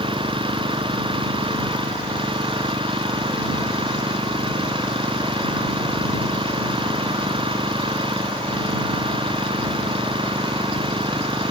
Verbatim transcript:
(no speech)